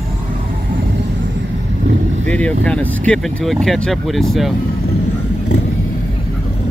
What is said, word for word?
Video kind of skipping till it catch up with itself.